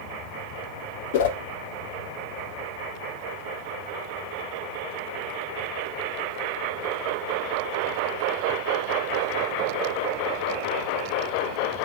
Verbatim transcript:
(no speech)